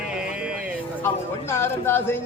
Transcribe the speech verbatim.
அவன் ஒன்னா இருந்தா